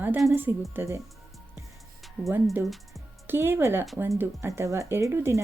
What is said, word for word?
ಸಮಾಧಾನ ಸಿಗುತ್ತದೆ. ಒಂದು ಕೇವಲ ಒಂದು ಅಥವಾ ಎರಡು ದಿನ